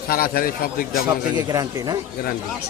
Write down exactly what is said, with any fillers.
ছাড়াছাড়ি সব দিক দিয়ে সব দিকে গ্যারান্টি না গ্যারান্টি